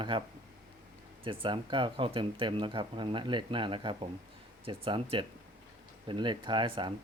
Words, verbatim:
นะครับเจ็ดสามเก้าเข้าเต็มๆนะครับทางเลขหน้านะครับผมเจ็ดสามเจ็ดเป็นเลขท้ายสาม